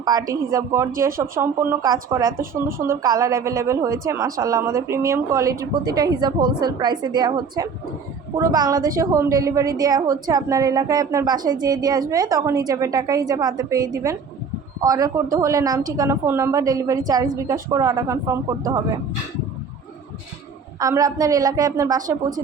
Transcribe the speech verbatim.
Party হিজাব gorgeous সব সম্পূর্ণ কাজ করা, এত সুন্দর সুন্দর কালার অ্যাভেলেবেল হয়েছে মাশাআল্লাহ। আমাদের প্রিমিয়াম কোয়ালিটির প্রতিটা হিজাব হোলসেল প্রাইসে দেওয়া হচ্ছে, পুরো বাংলাদেশে হোম ডেলিভারি দেওয়া হচ্ছে। আপনার এলাকায় আপনার বাসায় যেয়ে দিয়ে আসবে, তখন হিজাবের টাকা হিজাব হাতে পেয়ে দিবেন। অর্ডার করতে হলে নাম, ঠিকানা, ফোন নাম্বার, ডেলিভারি চার্জ বিকাশ করে অর্ডার কনফার্ম করতে হবে। আমরা আপনার এলাকায় আপনার বাসায় পৌঁছে